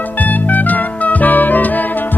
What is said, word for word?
(no speech)